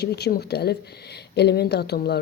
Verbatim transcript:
iki müxtəlif element atomları